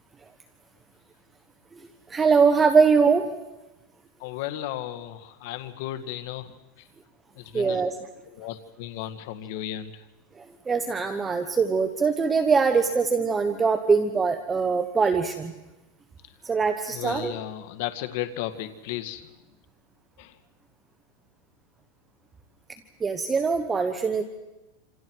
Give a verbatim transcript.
Hello, how are you? Oh, well, uh, I'm good, you know. It's been a Yes, what's going on from your end. yes, I'm also good. So today we are discussing on topping pol- uh, pollution. So let's start. Well, uh, that's a great topic. Please. Yes, you know pollution is